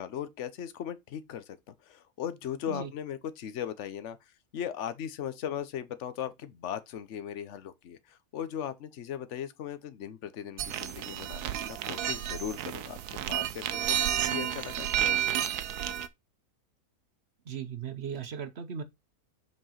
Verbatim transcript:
डालूँ और कैसे इसको मैं ठीक कर सकता हूँ? और जो-जो जी। आपने मेरे को चीज़ें बताई है ना, ये आधी समस्या मैं सही बताऊँ तो आपकी बात सुन के ही मेरी हल हो गई है। और जो आपने चीज़ें बताई है इसको मैं अपने दिन-प्रतिदिन की ज़िंदगी में बनाने की ना कोशिश ज़रूर करूँगा। आपसे बात करके मेरे को काफ़ी अच्छा लगा। जय श्री राम। जी, मैं भी यही आशा करता हूँ कि मैं